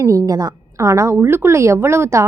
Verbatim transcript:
நீங்கள் தான். ஆனால் உள்ளுக்குள்ளே எவ்வளவு தா